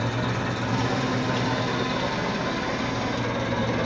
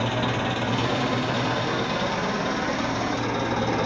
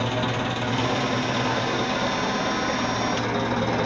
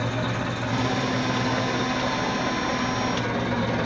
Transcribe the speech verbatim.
(no speech)